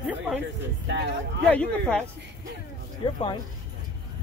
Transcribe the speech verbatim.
You're fine. Yeah, you can pass. You're fine.